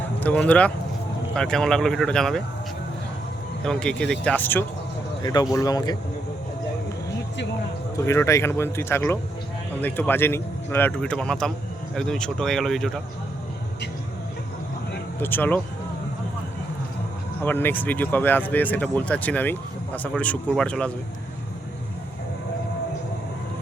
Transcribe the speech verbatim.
তো বন্ধুরা, আর কেমন লাগলো ভিডিওটা জানাবে, এবং কে কে দেখতে আসছো এটাও বলবে আমাকে। তো ভিডিওটা এখানে পর্যন্তই থাকলো, আমাদের একটু বাজেনি, নাহলে একটু ভিডিও বানাতাম, একদমই ছোটো হয়ে গেল ভিডিওটা। তো চলো, আবার নেক্সট ভিডিও কবে আসবে সেটা বলতে পারছি না আমি, আশা করি শুক্রবার চলে আসবে।